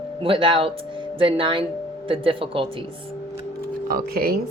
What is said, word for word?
without denying the difficulties. Okay,